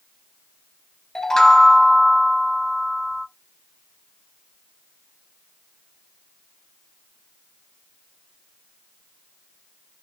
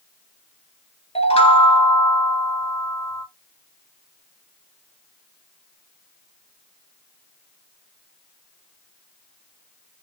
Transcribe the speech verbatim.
(no speech)